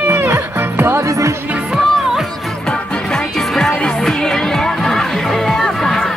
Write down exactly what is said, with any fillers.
Повезли. Дайте справить себе лето, лето.